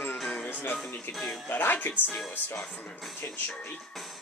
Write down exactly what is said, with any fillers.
Mm-hmm, there's nothing you could do, but I could steal a star from him, potentially.